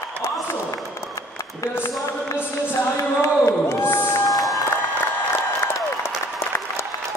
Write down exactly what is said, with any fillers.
Awesome. We're going to start with Miss Natalia Rose.